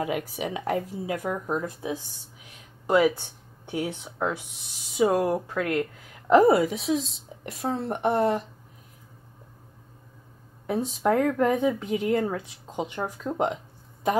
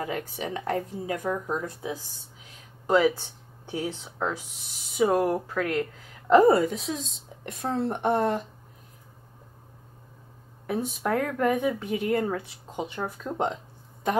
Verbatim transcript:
and I've never heard of this, but these are so pretty. Oh, this is from, uh, inspired by the beauty and rich culture of Cuba. That